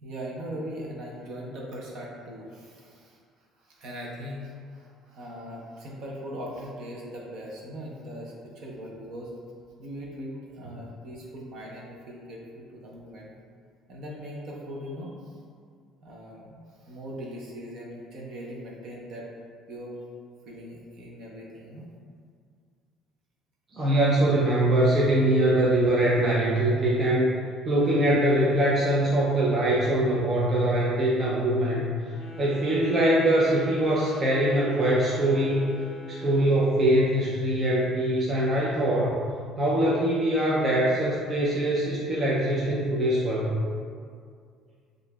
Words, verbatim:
Yeah, you know, Ravi, and I enjoyed the birds art too. And I think uh, simple food often tastes the best, you know, in the spiritual world because you eat with uh, peaceful mind and you feel grateful to the moment, and that make the food, you know, um, more delicious, and religion really maintain that pure feeling in everything, you know. I also remember sitting near the river at night in weekend, looking at the reflections of the lights on the water, and in the moment, I felt like the city was telling a quiet story, story of faith, history, and peace. And I thought how lucky we are that such places still exist in today's world.